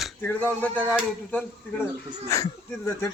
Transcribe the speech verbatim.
तिकडे जाऊन त्या गाडी तू चल तिकडे तिथे